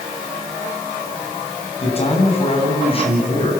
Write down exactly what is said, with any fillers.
The time of revolution occurred.